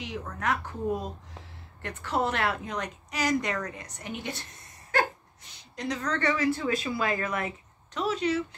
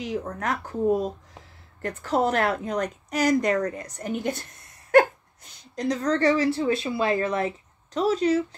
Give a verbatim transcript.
or not cool gets called out, and you're like, and there it is. And you get to, in the Virgo intuition way, you're like, told you.